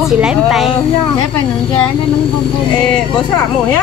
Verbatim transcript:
Chị lấy một tay. Lấy một tay nướng cho em, nướng bông bông. Ê, bố sao làm mổ nhá?